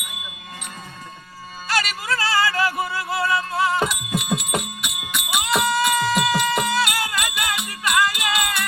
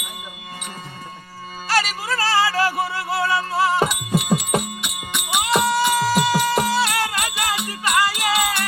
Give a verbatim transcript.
அடி குருநாட குருகோளம்மா